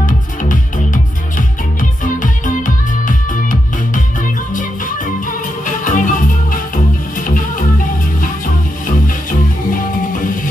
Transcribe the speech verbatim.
(no speech)